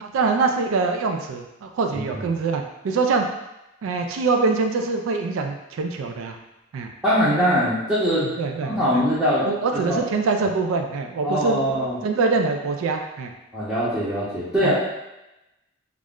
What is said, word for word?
当然那是一个用词，或许有更之外，比如说像，呃，气候变迁，这是会影响全球的啊。哎，当然当然，这个对对，那我们知道，我我指的是天灾这部分，哎，我不是针对任何国家，哎。啊，了解了解，对啊。